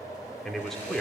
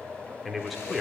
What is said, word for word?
and it was clear